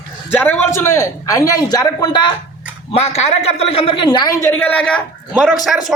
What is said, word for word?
జరగవలసిన అన్యాయం జరగకుండా మా కార్యకర్తలకి అందరికీ న్యాయం జరిగేలాగా మరొకసారి